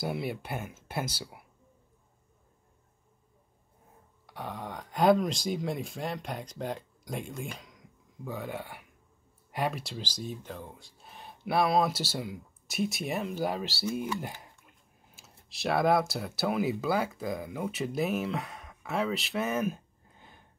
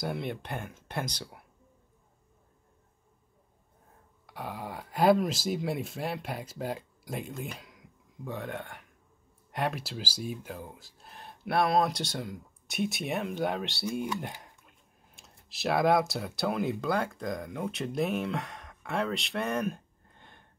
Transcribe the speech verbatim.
Send me a pen, pencil. Uh, I haven't received many fan packs back lately, but uh, happy to receive those. Now on to some T T Ms I received. Shout out to Tony Black, the Notre Dame Irish fan.